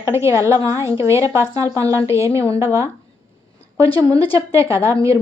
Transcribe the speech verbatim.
ఎక్కడికి వెళ్ళమా? ఇంక వేరే పర్సనల్ పనులు అంటూ ఏమీ ఉండవా? కొంచెం ముందు చెప్తే కదా మీరు